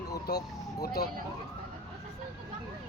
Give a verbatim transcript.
Utok, utok.